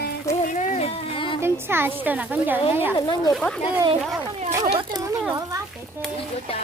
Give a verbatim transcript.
Chúng ta sẽ làm con giờ nó nhiều có tươi. Nó có tươi nữa.